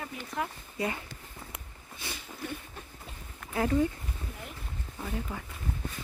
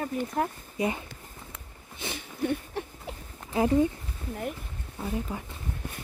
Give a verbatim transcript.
at blive træt? Ja. Er du ikke? Nej. Åh, det er godt.